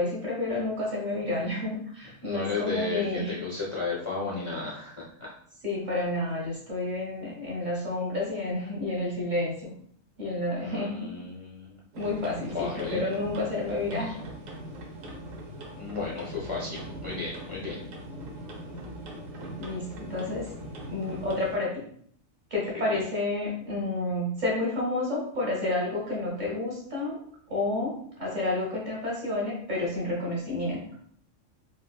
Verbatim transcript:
sí prefiero nunca hacerme viral. No No es eres como de mi, gente que use traer fama ni nada. sí, para nada, yo estoy en, en las sombras y en, y en el silencio. Y en la... Mm, Muy fácil, sí, vale. prefiero nunca hacerme viral. Bueno, fue fácil. Muy bien, muy bien. Listo, entonces, mm, otra para ti. ¿Qué te parece mm, ser muy famoso por hacer algo que no te gusta o hacer algo que te apasione pero sin reconocimiento?